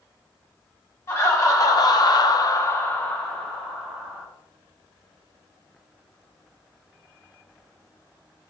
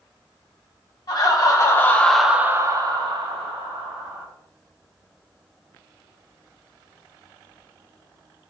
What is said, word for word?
(no speech)